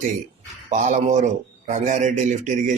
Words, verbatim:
Palamuru Rangareddy lift irrigation